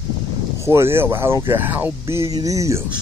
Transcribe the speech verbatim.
what ever. I don't care how big it is.